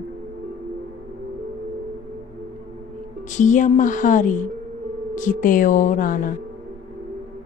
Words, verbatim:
Kia mahari ki te orana.